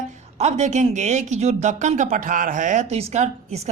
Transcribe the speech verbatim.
अब देखेंगे कि जो दक्कन का पठार है तो इसका इसका